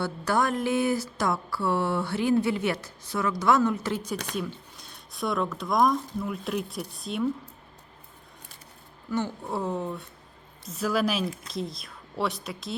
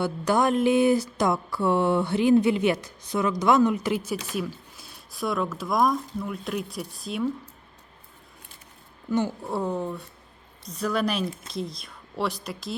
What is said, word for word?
Далі, так, Green Velvet сорок два нуль тридцять сім. сорок два нуль тридцять сім. Ну, о, зелененький ось такий.